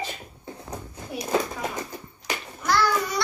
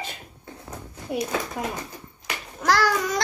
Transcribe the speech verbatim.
İyi, tamam.